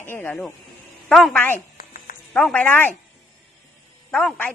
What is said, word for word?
เองเหรอลูกต้องไปต้องไปเลยต้องไป